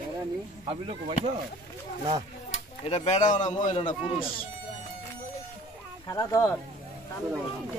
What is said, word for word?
না এটা বেড়াও না মহিলা না পুরুষ খারাপ ধর